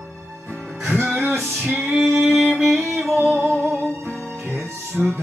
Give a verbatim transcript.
苦しみを消す